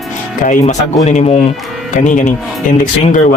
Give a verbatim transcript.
kay masag-on ni mong kani kani index finger